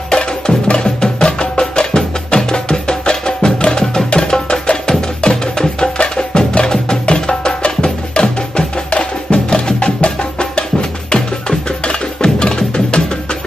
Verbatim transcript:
(no speech)